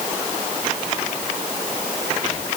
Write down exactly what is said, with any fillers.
(no speech)